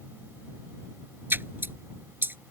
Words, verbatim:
(no speech)